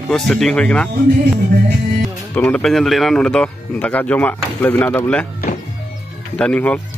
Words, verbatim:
को सेटिंग हुई ना तो नोडे पे नल दाका जमा ले बना बोले डाइनिंग हॉल